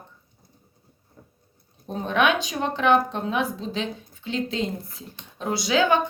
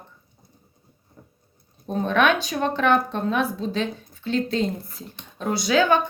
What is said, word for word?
Помаранчева крапка в нас буде в клітинці. Рожева